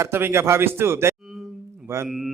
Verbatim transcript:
కర్తవ్యంగా భావిస్తూ